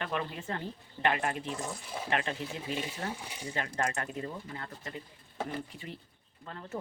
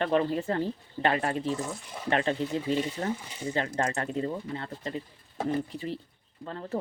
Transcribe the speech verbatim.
ভাতটা গরম হয়ে গেছে, আমি ডালটা আগে দিয়ে দেবো। ডালটা ভেজে ধুয়ে রেখেছিলাম, ডালটা আগে দিয়ে দেবো। মানে আতপ চালের খিচুড়ি বানাবো তো,